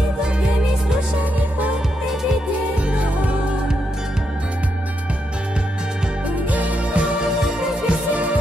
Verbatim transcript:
(no speech)